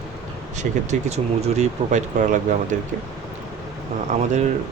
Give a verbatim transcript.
সেক্ষেত্রে কিছু মজুরি প্রোভাইড করা লাগবে আমাদেরকে। আমাদের